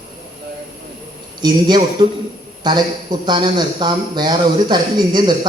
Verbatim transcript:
India ഒട്ടും തല കുത്താനോ നിർത്താൻ വേറെ ഒരു തരത്തിൽ ഇന്ത്യ നിർത്താൻ